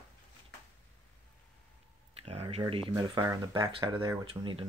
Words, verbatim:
Uh, there's already a humidifier on the back side of there, which we'll need to